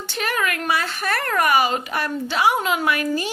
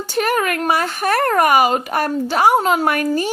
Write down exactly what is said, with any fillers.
tearing my hair out. I'm down on my knees.